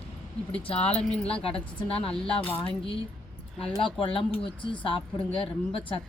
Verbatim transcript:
இப்படி சாலை மீன்லாம் கிடச்சிச்சின்னா நல்லா வாங்கி நல்லா குழம்பு வச்சு சாப்பிடுங்க. ரொம்ப சத்து